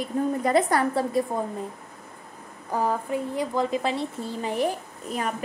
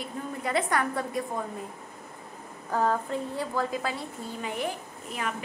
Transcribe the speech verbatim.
देखने को मिल जाता है सैमसंग के फ़ोन में। आ, फिर ये वॉलपेपर नहीं थी मैं ये यहाँ पे